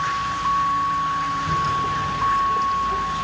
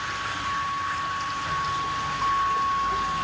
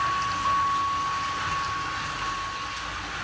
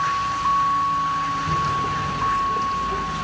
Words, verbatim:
(no speech)